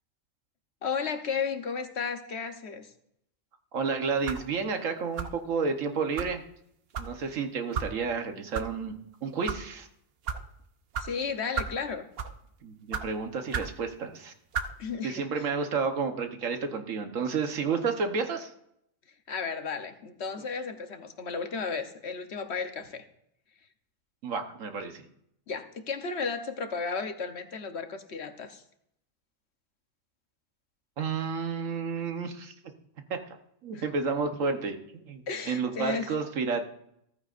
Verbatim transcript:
Hola Kevin, ¿cómo estás? ¿Qué haces? Hola Gladys, bien acá con un poco de tiempo libre. No sé si te gustaría realizar un, un quiz Sí, dale, claro. de preguntas y respuestas. Que siempre me ha gustado como practicar esto contigo. Entonces, si gustas, tú empiezas. A ver, dale. Entonces empecemos, como la última vez, el último apaga el café. Va, me parece. Ya, ¿qué enfermedad se propagaba habitualmente en los barcos piratas? Mm, empezamos fuerte. En los Tienes, barcos piratas.